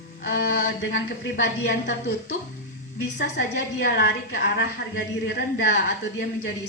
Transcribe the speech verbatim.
uh, dengan kepribadian tertutup, bisa saja dia lari ke arah harga diri rendah atau dia menjadi